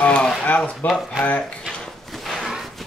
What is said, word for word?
uh, Alice Butt Pack.